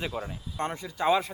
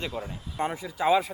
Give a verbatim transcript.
করে নাই, মানুষের চাওয়ার